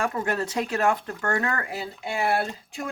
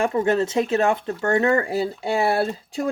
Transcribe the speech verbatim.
We're going to take it off the burner and add two